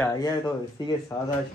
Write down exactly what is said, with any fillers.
Ya, ya todo, sigue Sadaş.